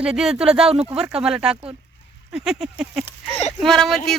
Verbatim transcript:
दिदी तुला जाऊ नको बरं का मला टाकून मला म्हणती